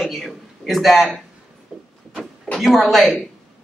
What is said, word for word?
you is that you are late.